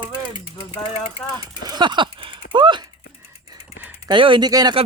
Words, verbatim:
Daya ka. Kayo, hindi kayo naka